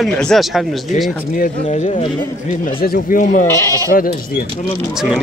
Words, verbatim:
المعزه شحال من جديد؟ كاين ثمانية دناجه، ثمانية معزات وفيهم عشرة جديان.